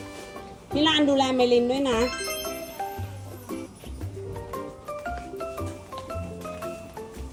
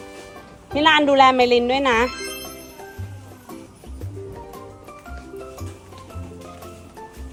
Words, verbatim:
นิลานดูแลเมลินด้วยนะ